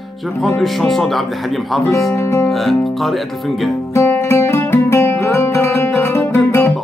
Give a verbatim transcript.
Je vais prendre une chanson d'Abd el-Halim Hafez, euh, قارئة الفنجان.